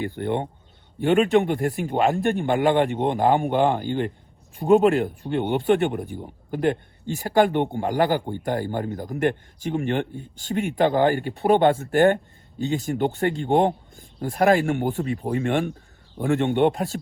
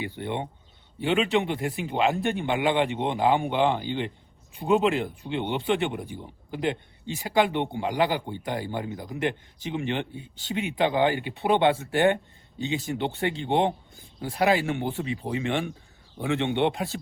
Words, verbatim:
있어요. 열흘 정도 됐으니까 완전히 말라가지고 나무가 이거 죽어버려요. 죽여 없어져 버려 지금. 근데 이 색깔도 없고 말라갖고 있다 이 말입니다. 근데 지금 십 일 있다가 이렇게 풀어봤을 때 이게 녹색이고 살아있는 모습이 보이면 어느 정도 팔십